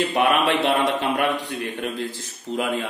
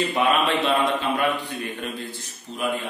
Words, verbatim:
बारह बाई बारह का कमरा भी तुसीं वेख रहे हो, पूरा नहीं